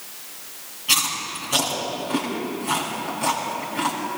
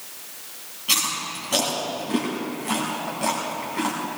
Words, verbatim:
(no speech)